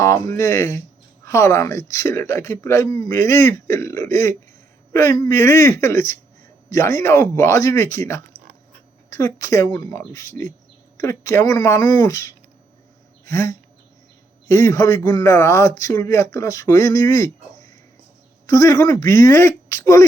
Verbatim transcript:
সামনে হারানের ছেলেটাকে প্রায় মেরেই ফেললো রে, প্রায় মেরেই ফেলেছে। জানি না ও বাঁচবে কি না। তোর কেমন মানুষ রে, তোর কেমন মানুষ? হ্যাঁ, এইভাবে গুন্ডা রাজ চলবে আর তোরা সয়ে নিবি? তোদের কোনো বিবেক বলে